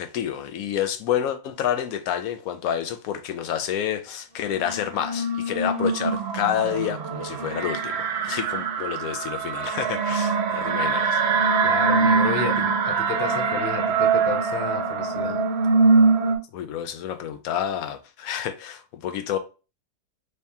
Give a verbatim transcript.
objetivo. Y es bueno entrar en detalle en cuanto a eso porque nos hace querer hacer más y querer aprovechar cada día como si fuera el último, así como los de Destino Final. Ya te imaginas. Claro, bro, ¿y a ti, a ti qué te hace feliz? ¿A ti qué te causa felicidad? Uy, bro, esa es una pregunta un poquito